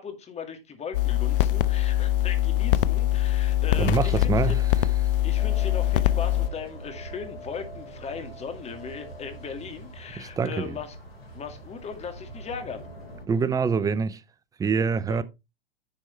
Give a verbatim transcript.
und zu mal durch die Wolken lunzen, äh, genießen. Äh, mach das mal. Ich wünsche dir noch viel Spaß mit deinem äh, schönen wolkenfreien Sonnenhimmel in Berlin. Ich danke äh, dir. Mach's, mach's gut und lass dich nicht ärgern. Du genauso wenig. Wir hört